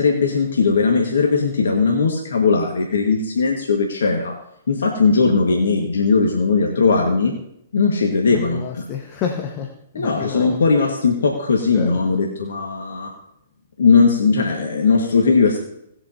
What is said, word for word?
sarebbe sentito veramente, si sarebbe sentita una mosca volare per il silenzio che c'era. Infatti un giorno che i miei genitori sono venuti a trovarmi, non ci credevano. No, sono un po' rimasti un po' così, no? Hanno detto, ma non, cioè, il nostro figlio è